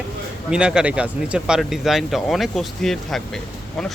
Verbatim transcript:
মিনাকারি কাজ, নিচের পাড়ের ডিজাইনটা অনেক অস্থির থাকবে, অনেক